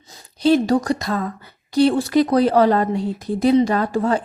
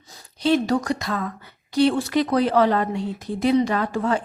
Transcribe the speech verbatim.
ही दुख था कि उसकी कोई औलाद नहीं थी। दिन रात वह